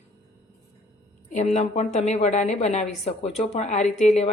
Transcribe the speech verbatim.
એમનેમ પણ તમે વડાને બનાવી શકો છો, પણ આ રીતે લેવા